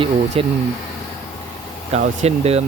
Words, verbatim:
โอเช่นเก่าเช่นเดิม